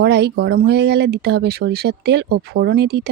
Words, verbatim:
কড়াই গরম হয়ে গেলে দিতে হবে সরিষার তেল ও ফোড়নে দিতে